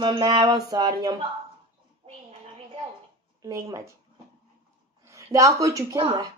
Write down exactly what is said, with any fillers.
Már van szárnyam. Még megy a videó? Még megy. De akkor csukjam le.